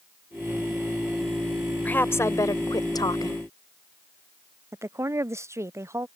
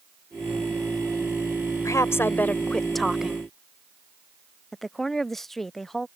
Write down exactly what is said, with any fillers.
Perhaps I'd better quit talking. At the corner of the street, they halt.